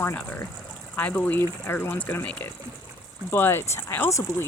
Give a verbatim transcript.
or another. I believe everyone's gonna make it. But I also believe